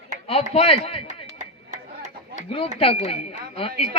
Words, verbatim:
अब first group था कोई इस